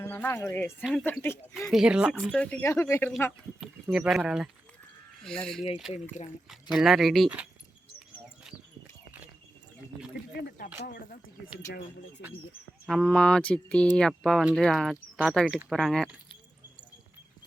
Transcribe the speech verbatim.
அங்கே seven thirty போயிடலாம், six தேர்ட்டிக்காக போயிடலாம். இங்கே பாரு பரவாயில்ல, எல்லாம் ரெடி ஆகிட்டு நிற்கிறாங்க, எல்லாம் ரெடி. அம்மா சித்தி அப்பா வந்து தாத்தா வீட்டுக்கு போகிறாங்க.